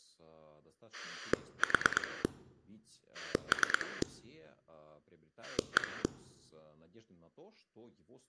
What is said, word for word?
достаточно интересно. Ведь все приобретают с надеждой на то, что его